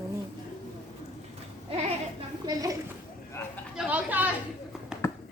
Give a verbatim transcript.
นี่เอ๊ะหลังเลยจะบอกใช่